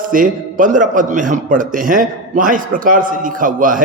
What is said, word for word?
से पंद्रह पद में हम पढ़ते हैं, वहां इस प्रकार से लिखा हुआ है।